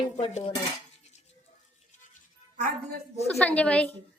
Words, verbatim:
ઉપર ઢોરે. શું સંજયભાઈ?